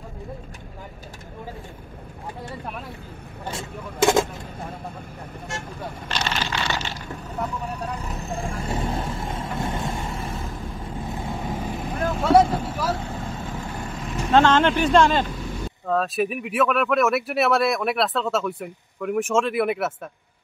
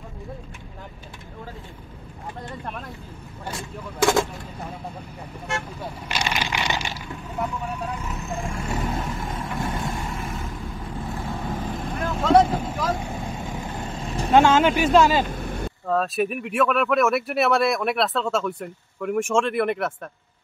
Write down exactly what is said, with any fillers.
না না আনে প্লিজ না আনে সেদিন ভিডিও করার পরে অনেকজনে আমারে অনেক রাস্তার কথা কইছেন করিমগঞ্জ শহরেরই অনেক রাস্তা